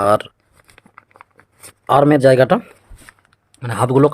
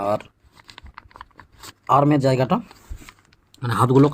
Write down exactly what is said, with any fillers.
আর আর্মের জায়গাটা মানে হাতগুলো